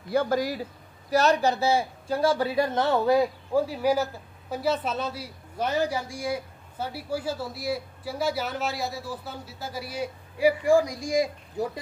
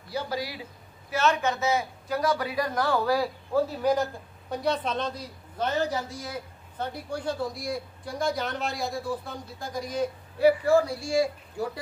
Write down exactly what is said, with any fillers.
या ब्रीड तैयार करता है, चंगा ब्रीडर ना होवे उनकी मेहनत पंजा सालां दी जाया जाती है। साडी कोशिश होंदी है चंगा जानवर यादे दोस्तां नूं दिता करिए। ये प्योर नीली है, झोटे